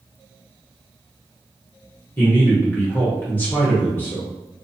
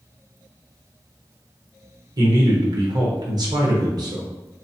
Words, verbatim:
He needed to be helped in spite of himself.